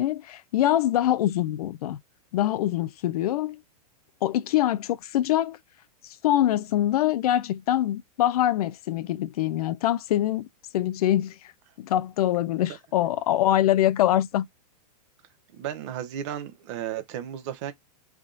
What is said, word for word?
Yaz daha uzun burada. Daha uzun sürüyor. O iki ay çok sıcak. Sonrasında gerçekten bahar mevsimi gibi diyeyim. Yani tam senin seveceğin tatlı olabilir. O, o ayları yakalarsan. Ben Haziran, e, Temmuz'da falan